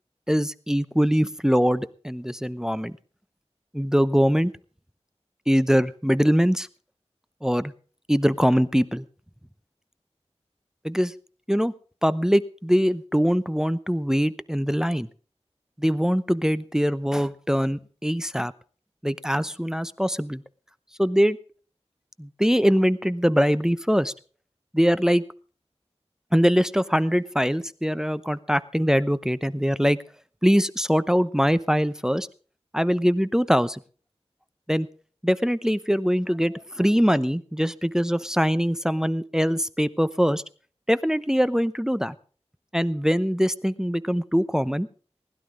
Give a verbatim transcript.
is equally flawed in this environment. The government, either middlemen or either common people, because you know public, they don't want to wait in the line. They want to get their work done asap, like as soon as possible. So they they invented the bribery first. They are like, on the list of one hundred files, they are uh, contacting the advocate and they are like, please sort out my file first, I will give you two thousand. Then definitely, if you're going to get free money just because of signing someone else paper first, definitely you're going to do that. And when this thing become too common,